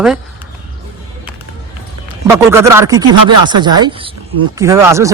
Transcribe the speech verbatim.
বা কলকাতার আর কি কিভাবে আসা যায়, কিভাবে আসবে